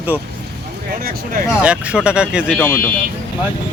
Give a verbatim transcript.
তো একশো টাকা কেজি টমেটো।